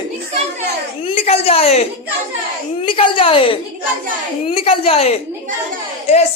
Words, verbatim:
निकल जाए निकल जाए निकल जाए निकल जाए।